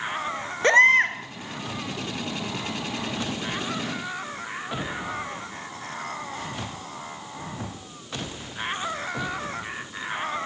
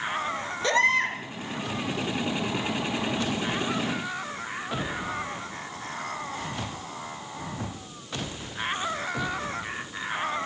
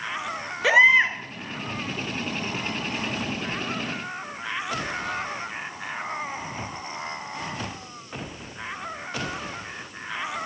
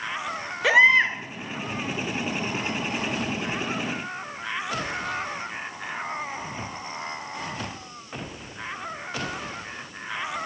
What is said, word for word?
(no speech)